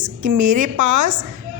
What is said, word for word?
कि मेरे पास